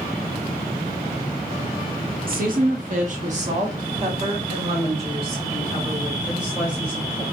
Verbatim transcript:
Season the fish with salt, pepper, and lemon juice and cover with thin slices of pork.